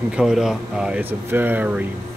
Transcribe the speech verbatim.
encoder. Uh, it's a very